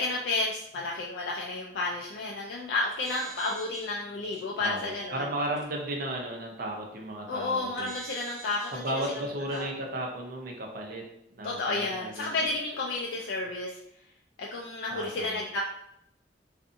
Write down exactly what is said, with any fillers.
Benefits, malaking-malaki na yung punishment hanggang ka kailangan paabutin ng libo para sa Oo, para gano'n. makaramdam din ng ano, ng takot yung mga tao Oo, kasi makaramdam sila ng takot sa at hindi bawat sila basura na matatakot. itatapon mo may kapalit na Totoo 'yan. Saka puwede rin yung community service. Eh, kung nahuli sila Oo. nagtap